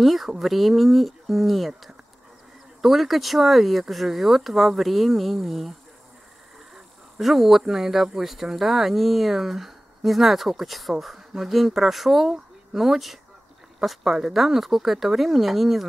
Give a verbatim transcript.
У них времени нет. Только человек живет во времени. Животные, допустим, да, они не знают, сколько часов. Но день прошел, ночь, поспали, да, но сколько это времени, они не знают.